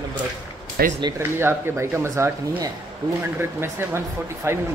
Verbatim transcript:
guys literally आपके भाई का मजाक नहीं है, टू हंड्रेड में से वन फोर्टी फाइव नंबर